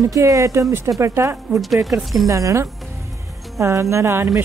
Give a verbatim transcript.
എനിക്ക് ഏറ്റവും ഇഷ്ടപ്പെട്ട വുഡ് പേക്കർ സ്കിൻ ആണ്. നല്ല ആനിമേഷൻ